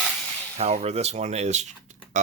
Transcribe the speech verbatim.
However, this one is